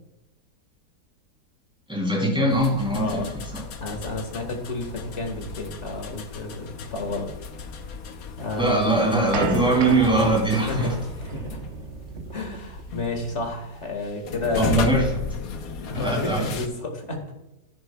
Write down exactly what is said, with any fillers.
الفاتيكان، اه انا ما اه، اعرفش الصراحة. انا انا سمعتك بتقول الفاتيكان بالكيك فقلت فغلط. لا لا لا لا، تزعل مني الغلط دي. ماشي صح. آه، كده. طب ده غير. لا، تعال. بالظبط.